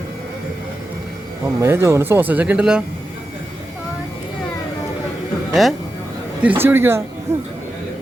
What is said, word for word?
അമ്മയെ ജോന് സോസേജ് ഒക്കെ ഉണ്ടല്ലോ. ഏ തിരിച്ചു പിടിക്കണ